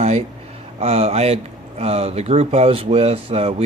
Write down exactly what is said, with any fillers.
night. Uh, I had uh, the group I was with, uh, we